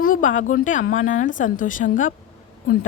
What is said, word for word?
నువ్వు బాగుంటే అమ్మా నాన్నలు సంతోషంగా ఉంటారు.